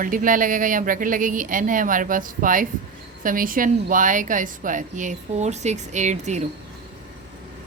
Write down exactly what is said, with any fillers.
multiply लगेगा, यहाँ bracket लगेगी, एन है हमारे पास फाइव, समीशन वाई का स्क्वायर ये फोर सिक्स एट ज़ीरो